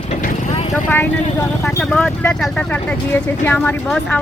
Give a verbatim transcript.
તો ફાઇનલી જો અમે પાછા બધા ચાલતા ચાલતા જઈએ છીએ જ્યાં અમારી બસ